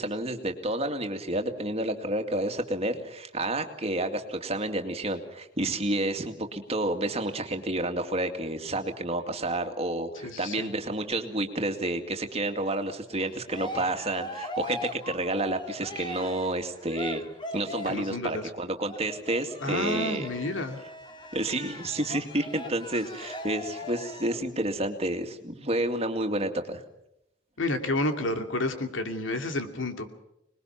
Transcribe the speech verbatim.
salones de toda la universidad, dependiendo de la carrera que vayas a tener, a que hagas tu examen de admisión. Y si es un poquito, ves a mucha gente llorando afuera de que sabe que no va a pasar, o Sí, sí, también sí. ves a muchos buitres de que se quieren robar a los estudiantes que no pasan, o gente que te regala lápices que no, este, no son Que no válidos son para que verazos. cuando contestes Ah, te... mira. eh, Sí, sí, sí. Entonces, es, pues, es interesante. es- fue una muy buena etapa. Mira, qué bueno que lo recuerdes con cariño. Ese es el punto.